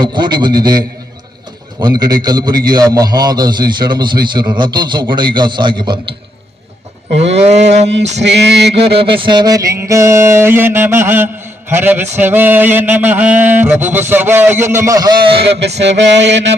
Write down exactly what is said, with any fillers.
ಕೂಡಿ ಬಂದಿದೆ. ಒಂದ್ ಕಡೆ ಕಲಬುರಗಿಯ ಮಹಾದ ಶ್ರೀ ಷಡಬಸವೇಶ್ವರ ರಥೋತ್ಸವ ಕೂಡ ಈಗ ಸಾಗಿ ಬಂತು. ಓಂ ಶ್ರೀ ಗುರು ಬಸವಲಿಂಗಾಯ ನಮಃ. ಹರ ಬಸವಾಯ ನಮಃ. ಪ್ರಭು ಬಸವಾಯ ನಮಃ. ಬಸವಾಯ ನಮಃ.